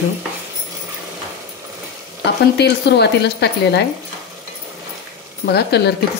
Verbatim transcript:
आपण तेल सुरुवातीलाच टाकलेलं आहे. बघा कलर किती